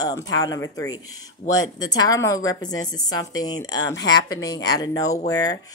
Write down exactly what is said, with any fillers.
um, pile number three. What the Tower moment represents is something um, happening out of nowhere.